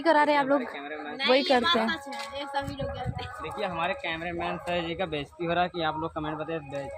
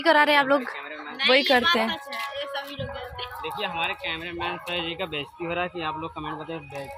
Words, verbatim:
करा रहे हैं आप लोग, वही करते हैं। देखिए हमारे कैमरामैन सर जी का बेइज्जती हो रहा है कि आप लोग कमेंट बताए